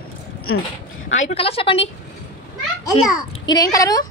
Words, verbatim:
ఇప్పుడు కలర్ చెప్పండి. ఇదేం కలరు?